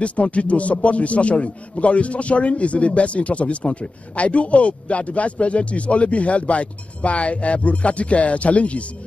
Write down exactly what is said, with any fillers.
this country to support restructuring, because restructuring is in the best interest of this country. I do hope that the vice president is only being held by by uh, bureaucratic uh, challenges.